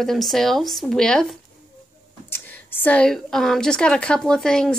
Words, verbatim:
themselves with. So um, just got a couple of things